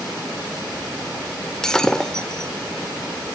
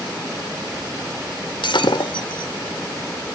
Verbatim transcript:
(no speech)